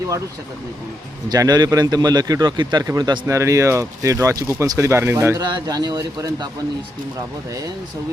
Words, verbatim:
वाढूच शकत नाही कोणी. जानेवारीपर्यंत मग लकी ड्रॉ किती तारखेपर्यंत असणार आणि ते ड्रॉची कुपन्स कधी बाहेर निघणार? पंधरा जानेवारीपर्यंत आपण ही स्कीम राबवत आहे. सव्वीस